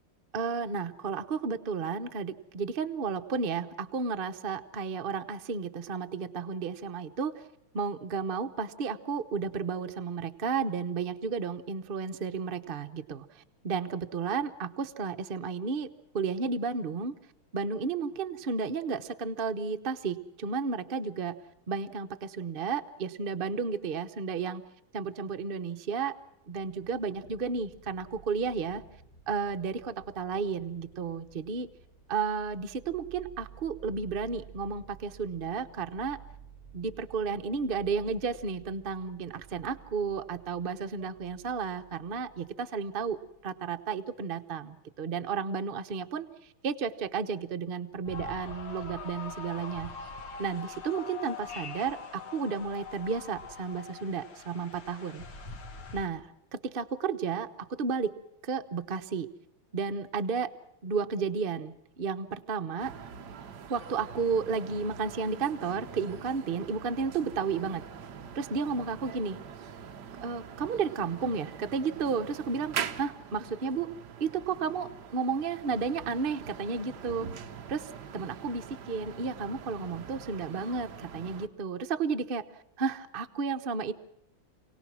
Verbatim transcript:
Eee, nah, kalau aku kebetulan kadik jadi kan walaupun ya, aku ngerasa kayak orang asing gitu selama tiga tahun di S M A itu, mau nggak mau pasti aku udah berbaur sama mereka dan banyak juga dong influence dari mereka gitu. Dan kebetulan aku setelah S M A ini kuliahnya di Bandung. Bandung ini mungkin Sundanya nggak sekental di Tasik, cuman mereka juga banyak yang pakai Sunda, ya Sunda Bandung gitu ya, Sunda yang campur-campur Indonesia dan juga banyak juga nih karena aku kuliah ya, Eee, dari kota-kota lain gitu. Jadi, eee, di situ mungkin aku lebih berani ngomong pakai Sunda karena di perkuliahan ini nggak ada yang nge nih tentang mungkin aksen aku atau bahasa Sunda aku yang salah, karena ya kita saling tahu rata-rata itu pendatang gitu dan orang Bandung aslinya pun kayak cuek-cuek aja gitu dengan perbedaan logat dan segalanya. Nah, di situ mungkin tanpa sadar aku udah mulai terbiasa sama bahasa Sunda selama empat tahun. Nah, ketika aku kerja, aku tuh balik ke Bekasi dan ada dua kejadian. Yang pertama, waktu aku lagi makan siang di kantor ke ibu kantin, ibu kantin tuh Betawi banget. Terus dia ngomong ke aku gini, "Eee, kamu dari kampung ya?" Katanya gitu. Terus aku bilang, "Hah, maksudnya Bu? Itu kok kamu ngomongnya nadanya aneh," katanya gitu. Terus temen aku bisikin, "Iya kamu kalau ngomong tuh Sunda banget," katanya gitu. Terus aku jadi kayak, "Hah, aku yang selama ini